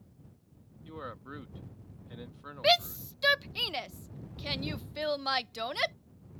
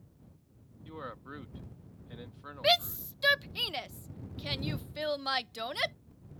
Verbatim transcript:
You are a brute. An infernal Mister brute. Penis! Can you fill my donut?